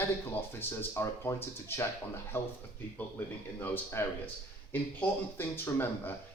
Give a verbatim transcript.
medical officers are appointed to check on the health of people living in those areas. Important thing to remember